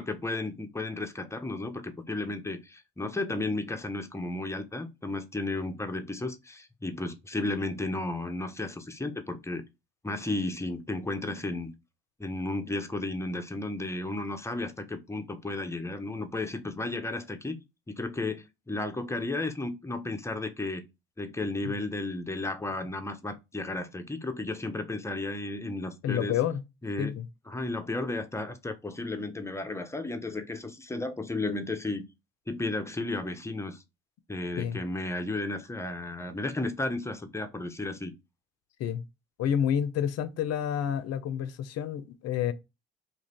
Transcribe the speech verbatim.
que pueden, pueden rescatarnos, ¿no? Porque posiblemente, no sé, también mi casa no es como muy alta, nada más tiene un par de pisos y pues posiblemente no, no sea suficiente, porque más si, si te encuentras en, en un riesgo de inundación donde uno no sabe hasta qué punto pueda llegar, ¿no? Uno puede decir, pues va a llegar hasta aquí, y creo que lo- algo que haría es no, no pensar de que, de que el nivel del, del agua nada más va a llegar hasta aquí. Creo que yo siempre pensaría en, en las En lo peores, peor, sí, eh, pues. ajá, en lo peor de hasta, hasta posiblemente me va a rebasar, y antes de que eso suceda, posiblemente sí, sí pida auxilio a vecinos, eh, de Sí, que me ayuden a, a- me dejen estar en su azotea, por decir así. sí. Oye, muy interesante la, la conversación. eh,